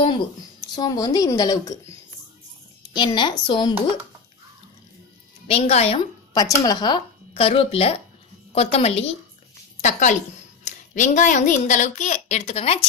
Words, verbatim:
சோம்பு சோம்பு வந்து இந்த அளவுக்கு, எண்ணெய், சோம்பு, வெங்காயம், பச்சை மிளகாய், கருவேப்பிலை, கொத்தமல்லி, தக்காளி. வெங்காயம் வந்து இந்த அளவுக்கு எடுத்துக்கோங்க.